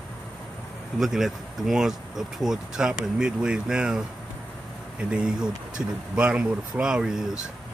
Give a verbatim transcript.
You're looking at the ones up toward the top and midways down, and then you go to the bottom where the flower is.